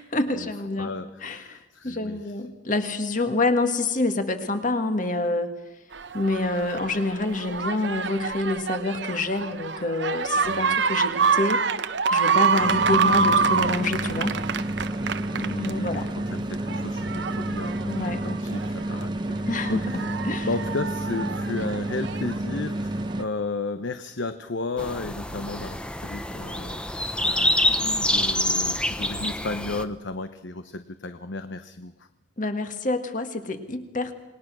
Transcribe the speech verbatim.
J'aime bien, Voilà, j'aime fusionner. bien. La fusion, ouais, non, si, si, mais ça peut être sympa, hein, mais heu, mais heu, en général, j'aime bien, heu, recréer les saveurs que j'aime, donc heu, si c'est pas un truc que j'ai goûté, je vais pas avoir l'idée, moi, de tout remélanger, tu vois? Donc voilà. On tente quelque chose sur une autre, heu, Ouais. ça paraît intéressant. OK. Bah, en tout cas, ce fut un réel plaisir. Heu, merci à toi et notamment d'avoir partagé ta ta cuisine de d'origine espagnole, notamment avec les recettes de ta grand-mère. Merci beaucoup. Bah, merci à toi, c'était hyper